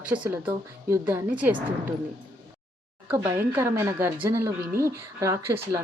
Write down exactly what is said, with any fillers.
రాక్షసులతో యుద్ధాన్ని చేస్తుంటుంది. ఒక భయంకరమైన గర్జనలు విని రాక్షసుల